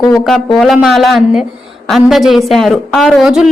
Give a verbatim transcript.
ఒక పూలమాల అంద అందజేశారు. ఆ రోజుల్లో